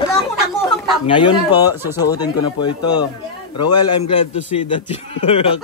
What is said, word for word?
Wala akong nakuhang. Ngayon po, susuotin ko na po ito. Roel, I'm glad to see that you're